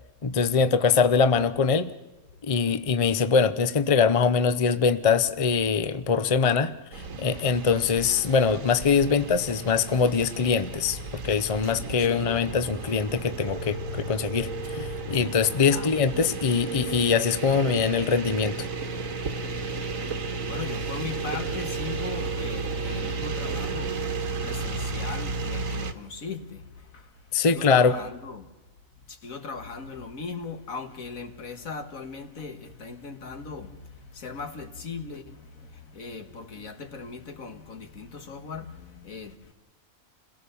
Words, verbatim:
Entonces me toca estar de la mano con él y, y me dice, bueno, tienes que entregar más o menos diez ventas eh, por semana. E- Entonces, bueno, más que diez ventas es más como diez clientes, porque son más que una venta, es un cliente que tengo que, que conseguir. Y entonces diez clientes y, y, y así es como me miden el rendimiento. Bueno, yo por mi parte sigo eh, en el mismo trabajo presencial en el que me conociste. Sí, Sigo claro. trabajando, sigo trabajando en lo mismo, aunque la empresa actualmente está intentando ser más flexible, eh, porque ya te permite con, con distintos software eh,